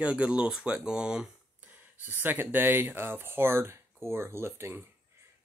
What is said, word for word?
Got a good little sweat going on. It's the second day of hardcore lifting.